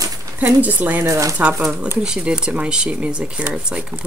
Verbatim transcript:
Penny just landed on top of, look what she did to my sheet music here. It's like completely